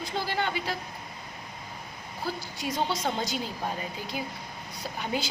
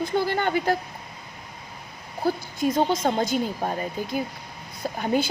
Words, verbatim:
कुछ लोग हैं ना अभी तक कुछ चीज़ों को समझ ही नहीं पा रहे थे कि हमेशा